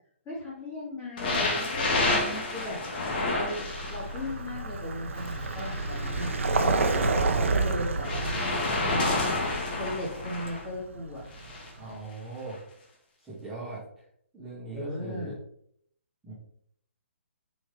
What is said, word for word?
เฮ้ย ทำได้ยังไง อะไรอย่างเงี้ย คือแบบ เรา เราปลื้มมากเลยกับวงการหนังฝรั่งตอนนั้นน่ะ ก็เลยขอแบบให้ collab เป็น Maker กูอะ อ๋อ สุดยอด เรื่องนี้ เก็คือ ออ อืม